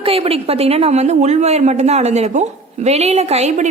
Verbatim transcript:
கைப்பிடிக்கு பார்த்தீங்கன்னா நம்ம வந்து உள்வயர் மட்டும்தான் அளந்தெடுப்போம். வெளியில கைப்பிடி